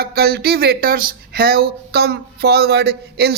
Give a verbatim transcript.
cultivators have come forward in